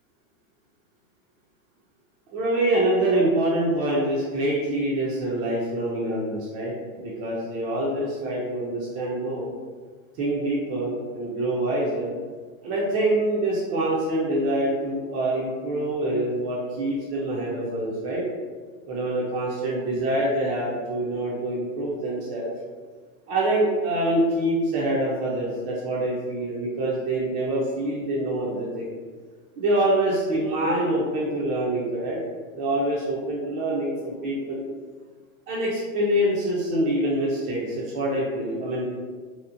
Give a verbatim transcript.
Ravi, another important point is great leaders are lifelong learners, right? Because they always try to understand more, think deeper, and grow wiser. And I think this constant desire to uh, improve is what keeps them ahead of others, right? Whatever the constant desire they have to in order to improve themselves, I think um, keeps ahead of others. That's what I feel because they never feel they know everything. They always remain open to learning, correct? They're always open to learning from people and experiences and even mistakes. That's what I believe. I mean,